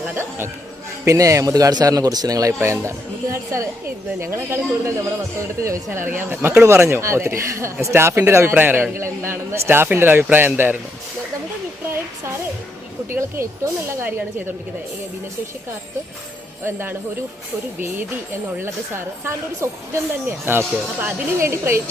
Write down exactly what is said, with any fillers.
പിന്നെ മുതുകാട് സാറിനെ കുറിച്ച് നിങ്ങളുടെ അഭിപ്രായം എന്താണ്? മുതുകാട് സാർ ഞങ്ങളെക്കാളും കൂടുതൽ നമ്മുടെ മക്കളെടുത്ത് ചോദിച്ചാൽ അറിയാൻ പറ്റും. മക്കൾ പറഞ്ഞു ഒത്തിരി. സ്റ്റാഫിന്റെ അഭിപ്രായം അറിയാം. സ്റ്റാഫിന്റെ അഭിപ്രായം എന്തായിരുന്നു? നമ്മുടെ അഭിപ്രായം സാറ് കുട്ടികൾക്ക് ഏറ്റവും നല്ല കാര്യമാണ് ചെയ്തുകൊണ്ടിരിക്കുന്നത്. ഭിന്നശേഷിക്കാർക്ക് എന്താണ് ഒരു ഒരു വേദി എന്നുള്ളത് സാറ് സാറിന്റെ ഒരു സ്വപ്നം തന്നെയാണ്. അപ്പൊ അതിനു വേണ്ടി